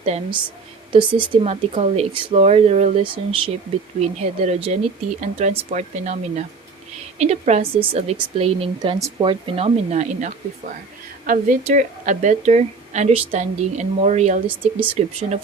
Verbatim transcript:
systems to systematically explore the relationship between heterogeneity and transport phenomena. In the process of explaining transport phenomena in aquifer, a better, a better understanding and more realistic description of